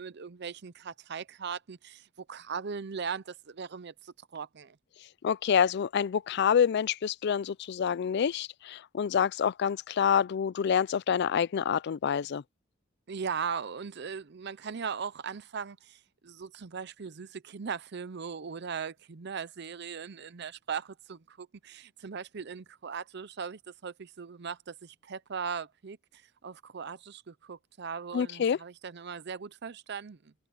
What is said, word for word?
mit irgendwelchen Karteikarten Vokabeln lernt, das wäre mir zu trocken. Okay, also ein Vokabelmensch bist du dann sozusagen nicht und sagst auch ganz klar, du du lernst auf deine eigene Art und Weise. Ja, und, äh, man kann ja auch anfangen, so zum Beispiel süße Kinderfilme oder Kinderserien in der Sprache zu gucken. Zum Beispiel in Kroatisch habe ich das häufig so gemacht, dass ich Peppa Pig auf Kroatisch geguckt habe und das Okay. habe ich dann immer sehr gut verstanden.